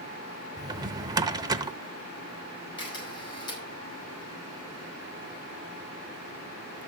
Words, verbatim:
(no speech)